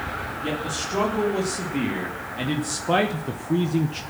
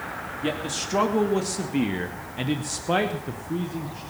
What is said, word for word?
Yet the struggle was severe, and in spite of the freezing